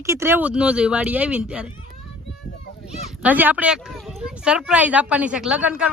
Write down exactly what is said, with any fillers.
કિત રહેવું જ ન જોઈએ વાડી આવીને ત્યારે. હજી આપણે એક સરપ્રાઈઝ આપવાની છે, લગ્ન કરવા